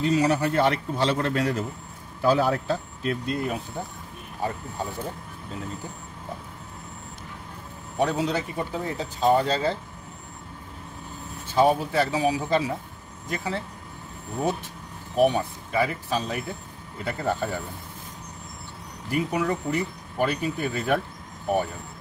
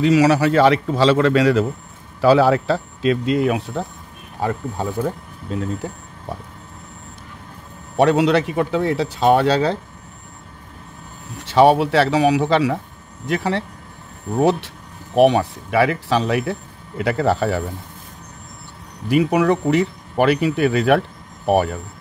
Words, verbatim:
যদি মনে হয় যে আরেকটু ভালো করে বেঁধে দেবো তাহলে আরেকটা টেপ দিয়ে এই অংশটা আরেকটু ভালো করে বেঁধে নিতে পারে। পরে বন্ধুরা কী করতে হবে, এটা ছাওয়া জায়গায়, ছাওয়া বলতে একদম অন্ধকার না, যেখানে রোদ কম আসে, ডাইরেক্ট সানলাইটে এটাকে রাখা যাবে না। দিন পনেরো কুড়ির পরে কিন্তু এর রেজাল্ট পাওয়া যাবে।